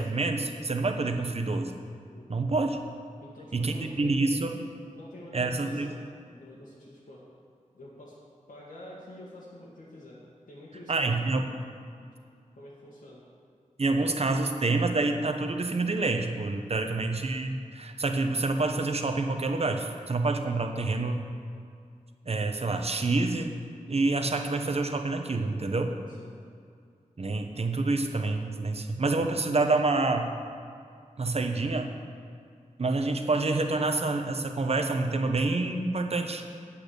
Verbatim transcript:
argumentos, você não vai poder construir doze. Não pode. E quem define isso é essa. Eu posso pagar aqui e eu faço o que eu quiser. Tem muito isso. Ah, então, como é que funciona? Em alguns casos tem, mas daí tá tudo definido em lei. Tipo, teoricamente. Só que você não pode fazer shopping em qualquer lugar. Você não pode comprar um terreno, é, sei lá, X e, e achar que vai fazer o shopping naquilo, entendeu? Nem, tem tudo isso também. Mas eu vou precisar dar uma, uma saidinha. Mas a gente pode retornar essa, essa conversa, é um tema bem importante.